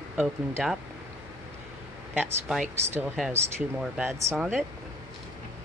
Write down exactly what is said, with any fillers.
opened up. That spike still has two more buds on it.